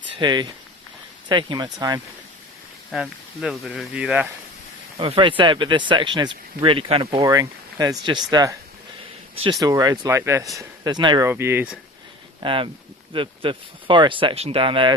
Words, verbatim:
two, taking my time, and a little bit of a view there. I'm afraid to say it, but this section is really kind of boring. There's just uh, it's just all roads like this. There's no real views. Um, the the forest section down there